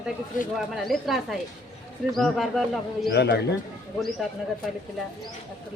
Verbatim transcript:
की श्री भाऊ आम्हाला लय त्रास आहे. श्री भाऊ बार बार बोलितात नगरपालिकेला.